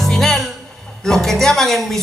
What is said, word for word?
Al final, los que te aman en mi